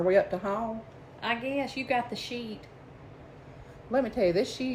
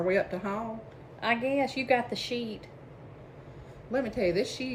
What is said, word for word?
Are we up to haul? I guess you got the sheet. Let me tell you, this sheet